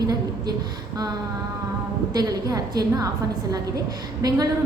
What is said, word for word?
ಹುದ್ದೆಗಳಿಗೆ ಅರ್ಜಿಯನ್ನು ಆಹ್ವಾನಿಸಲಾಗಿದೆ. ಬೆಂಗಳೂರು